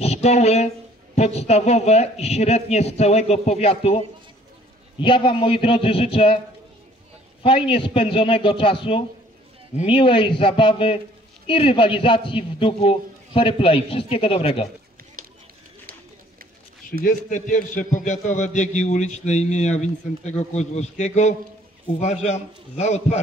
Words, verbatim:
szkoły podstawowe i średnie z całego powiatu. Ja wam, moi drodzy, życzę fajnie spędzonego czasu, miłej zabawy i rywalizacji w duchu fair play. Wszystkiego dobrego. trzydzieste pierwsze Powiatowe Biegi Uliczne imienia Wincentego Kozłowskiego uważam za otwarte.